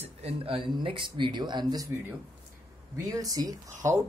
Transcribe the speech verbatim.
In, uh, in next video and this video, we will see how